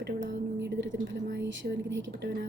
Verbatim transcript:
പെട്ടവളാകുന്നു. അങ്ങയുടെ ഉദരത്തിൻ ഫലമായി ഈശോ അനുഗ്രഹിക്കപ്പെട്ടവനാകുന്നു.